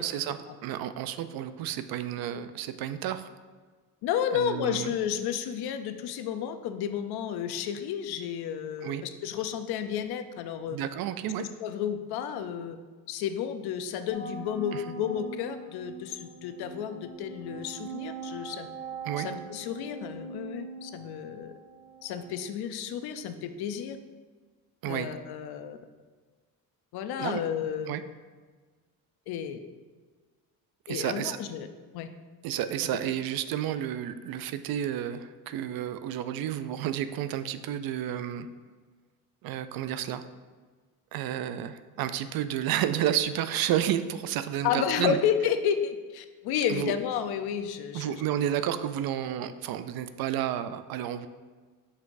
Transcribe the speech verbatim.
C'est ça, mais en en soi, pour le coup, c'est pas une, heu, c'est pas une tare. Non, non, moi Hem, je je me souviens de tous ces moments comme des moments, heu, chéris. J'ai, heu, parce oui, que je ressentais un bien-être alors, heu, d'accord, OK, que ce ouais. soit vrai ou pas, heu, c'est bon de ça donne du baume au baume au cœur de de se de d'avoir de tels, heu, souvenirs. Je ça me Ouais, ça me fait sourire, heu, ouais, ouais, ça me ça me fait sourire sourire, ça me fait plaisir. ouais. Heu, Non, voilà, heu ouais et et et ça et voilà, ça je ouais. et ça et ça et justement le le fait est, heu, que, heu, aujourd'hui vous vous rendiez compte un petit peu de, hem, heu, comment dire cela? Heu, un petit peu de la de la supercherie pour certaines Ah bah personnes. oui! Oui, Vous évidemment, oui, oui, je je vous je mais on est d'accord que vous l'en enfin, vous n'êtes pas là à leur en